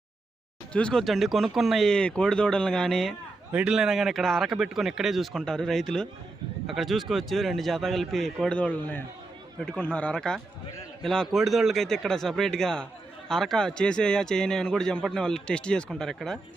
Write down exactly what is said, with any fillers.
చూసుకోవచ్చండి, కొనుక్కున్న ఈ కోడి దూడలను కానీ వీటిలైనా కానీ ఇక్కడ అరక పెట్టుకొని ఇక్కడే చూసుకుంటారు రైతులు. అక్కడ చూసుకోవచ్చు రెండు జత కలిపి కోడి దూడలని పెట్టుకుంటున్నారు అరక. ఇలా కోడి దూడలకైతే ఇక్కడ సపరేట్గా అరక చేసేయా చేయని అని కూడా జంపటిని వాళ్ళు టెస్ట్ చేసుకుంటారు ఇక్కడ.